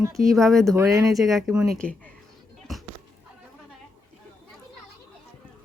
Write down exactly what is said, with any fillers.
কিভাবে ধরে এনেছে কাকিমণিকে।